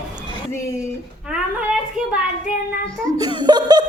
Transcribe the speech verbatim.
আমার আজকে বার্থডে না তো